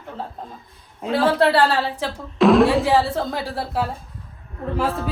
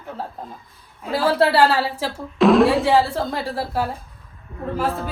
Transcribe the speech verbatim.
ఇప్పుడు ఎవరితో అనాలి చెప్పు, ఏం చేయాలి? సొమ్ము ఎటు దొరకాలి? ఇప్పుడు మస్తు